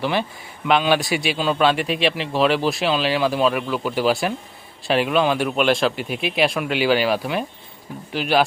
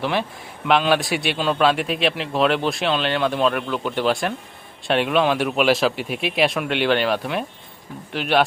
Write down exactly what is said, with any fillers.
মাধ্যমে বাংলাদেশের যে কোনো প্রান্তে থেকে আপনি ঘরে বসে অনলাইনের মাধ্যমে অর্ডারগুলো করতে পারছেন শাড়িগুলো আমাদের রূপলায় শপটি থেকে ক্যাশ অন ডেলিভারির মাধ্যমে। তো